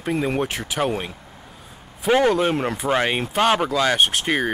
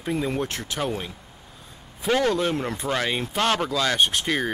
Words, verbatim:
than what you're towing. Full aluminum frame, fiberglass exterior.